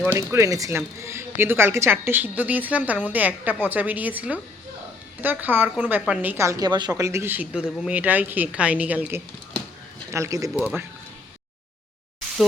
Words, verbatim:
অনেকগুলো এনেছিলাম, কিন্তু কালকে চারটে সিদ্ধ দিয়েছিলাম, তার মধ্যে একটা পচা বেরিয়েছিল। তো আর খাওয়ার কোনো ব্যাপার নেই, কালকে আবার সকালে দেখি সিদ্ধ দেবো। মেয়েটাই খেয়ে খায়নি কালকে, কালকে দেবো আবার। তো